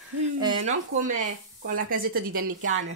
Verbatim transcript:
mm. eh, non come con la casetta di Danny Cane,